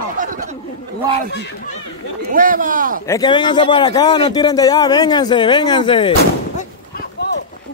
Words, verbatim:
Es que vénganse por acá, no tiren de allá, vénganse, vénganse.